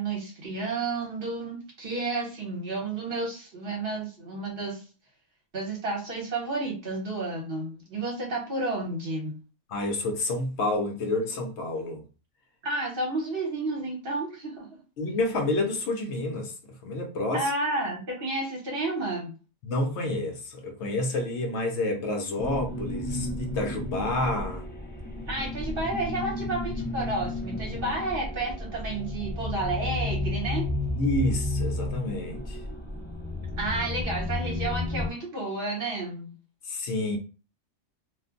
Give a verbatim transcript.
no esfriando, que é assim, é um dos meus, uma das, uma das, das estações favoritas do ano. E você tá por onde? Ah, eu sou de São Paulo, interior de São Paulo. Ah, somos vizinhos então. E minha família é do sul de Minas, minha família é próxima. Ah, você conhece Extrema? Não conheço. Eu conheço ali mais é Brasópolis, Itajubá. Ah, Itajubá é relativamente próximo. Itajubá é perto também de Pouso Alegre, né? Isso, exatamente. Ah, legal. Essa região aqui é muito boa, né? Sim.